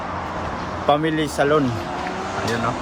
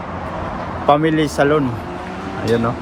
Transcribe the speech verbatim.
Family Salon. Ayun, no?